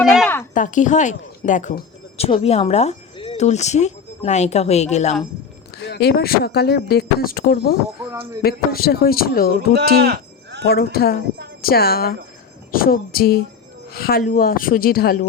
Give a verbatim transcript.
তা কি হয় দেখো, ছবি আমরা তুলছি, নায়িকা হয়ে গেলাম। এবার সকালের ব্রেকফাস্ট করব। ব্রেকফাস্টে হয়েছিল রুটি, পরোটা, চা, সবজি, হালুয়া, সুজির হালুয়া।